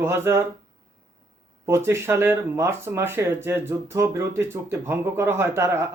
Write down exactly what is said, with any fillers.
দু হাজার পঁচিশ সালের মার্চ মাসে যে যুদ্ধবিরতি চুক্তি ভঙ্গ করা হয় তার